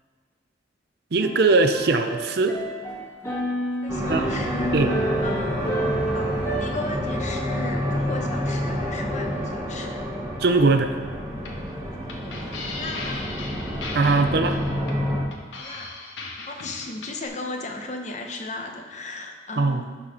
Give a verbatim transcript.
一个小吃。啊，对。第一个问题是中国小吃还是外国小吃？中国的。啊，不辣。哦，你之前跟我讲说你爱吃辣的。哦。